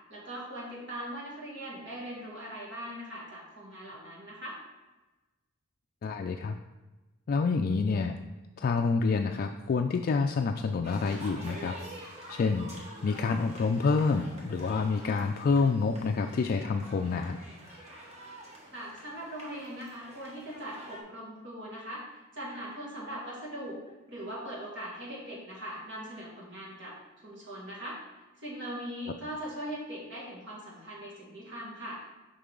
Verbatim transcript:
แล้วก็ควรติดตามว่านักเรียนได้เรียนรู้อะไรบ้างนะคะจากโครงงานเหล่านั้นนะคะ ได้เลยครับแล้วอย่างนี้เนี่ยทางโรงเรียนนะครับควรที่จะสนับสนุนอะไรอีกไหมครับเช่นมีการอบรมเพิ่มหรือว่ามีการเพิ่มงบนะครับที่ใช้ทำโครงงานค่ะสำหรับโรงเรียนนะคะควรที่จะจัดอบรมครูนะคะจัดหาทุนสำหรับวัสดุหรือว่าเปิดโอกาสให้เด็กๆนะคะนำเสนอผลงานกับชุมชนนะคะสิ่งเหล่านี้ก็จะช่วยให้เด็กๆได้เห็นความสำคัญในสิ่งที่ทำค่ะ